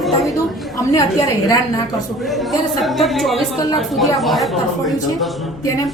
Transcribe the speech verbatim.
બતાવી દો, અમને અત્યારે હેરાન ના કરશો. ત્યારે સતત ચોવીસ કલાક સુધી આ બાળક તરફડ્યું છે તેને